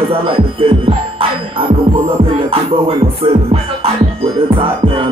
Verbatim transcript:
Cause I like the feeling. I can pull up in that Timbo and no ceiling with the top down.